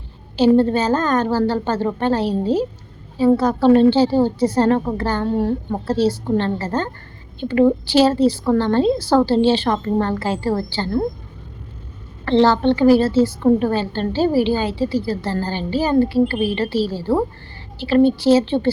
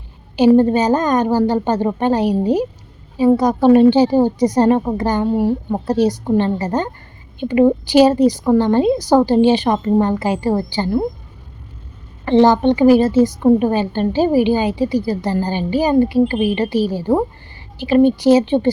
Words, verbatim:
ఎనిమిది వేల ఆరు వందల పది రూపాయలు అయింది. ఇంకా అక్కడ నుంచి అయితే వచ్చేసాను. ఒక గ్రాము మొక్క తీసుకున్నాను కదా, ఇప్పుడు చీర తీసుకుందామని సౌత్ ఇండియా షాపింగ్ మాల్కి అయితే వచ్చాను. లోపలికి వీడియో తీసుకుంటూ వెళ్తుంటే వీడియో అయితే తీయొద్దన్నారండి, అందుకే ఇంకా వీడియో తీయలేదు. ఇక్కడ మీకు చీర చూపి